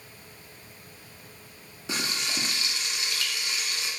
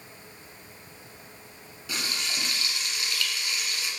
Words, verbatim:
(no speech)